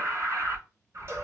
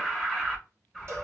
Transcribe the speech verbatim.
(no speech)